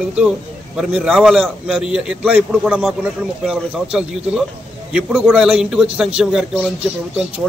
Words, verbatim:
మరి మీరు రావాలా మరి ఎట్లా ఇప్పుడు కూడా మాకున్నటువంటి ముప్పై నలభై సంవత్సరాల జీవితంలో ఎప్పుడు కూడా ఇలా ఇంటికి వచ్చి సంక్షేమ కార్యక్రమాలు ఇచ్చే ప్రభుత్వం చూడ